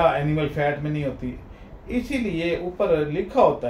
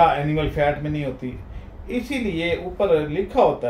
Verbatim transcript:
animal fat में नहीं होती, इसीलिए ऊपर लिखा होता है